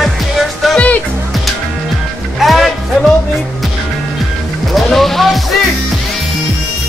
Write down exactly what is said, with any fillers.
Eerste. Piet. En. Hij loopt niet. Hij loopt niet. Actie.